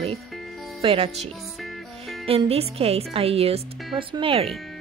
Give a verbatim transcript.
leaf, feta cheese. In this case, I used rosemary.